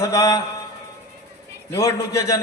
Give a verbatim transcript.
निवडणुकीच्या